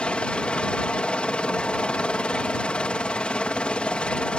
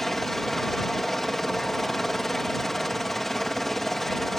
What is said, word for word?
(no speech)